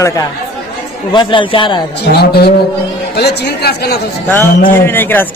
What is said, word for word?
लड़का वो बस ललचा रहा है। पहले चीन क्रॉस करना था, चीन भी नहीं क्रॉस